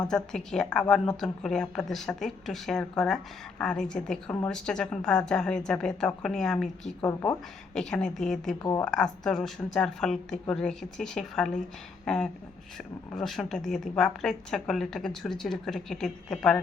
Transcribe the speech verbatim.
মজা থেকে আবার নতুন করে আপনাদের সাথে একটু শেয়ার করা। আর এই যে দেখুন মরিচটা যখন ভাজা হয়ে যাবে তখনই আমি কি করব, এখানে দিয়ে দেব আস্ত রসুন, চার ফালি করে রেখেছি সেই ফালি রসুনটা দিয়ে দিব। আপনারা ইচ্ছা করলে এটাকে ঝুরি ঝুরি করে কেটে দিতে পারেন।